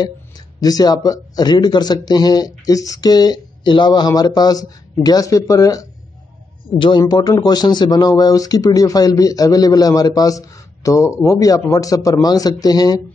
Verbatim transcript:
जिसे आप रीड कर सकते हैं। इसके अलावा हमारे पास गैस पेपर जो इम्पोर्टेंट क्वेश्चन से बना हुआ है उसकी पीडीएफ फाइल भी अवेलेबल है हमारे पास, तो वो भी आप व्हाट्सएप पर मांग सकते हैं।